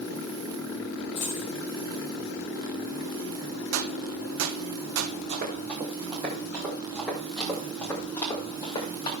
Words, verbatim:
(no speech)